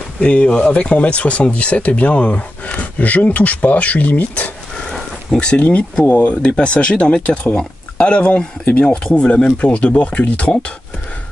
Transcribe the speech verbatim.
Et euh, avec mon mètre soixante-dix-sept, eh bien, euh, je ne touche pas, je suis limite. Donc c'est limite pour euh, des passagers d'un mètre quatre-vingts. À l'avant, eh bien, on retrouve la même planche de bord que l'i trente.